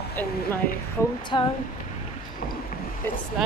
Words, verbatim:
in my hometown. It's nice.